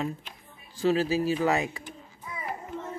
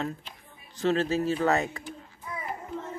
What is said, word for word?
sooner than you'd like.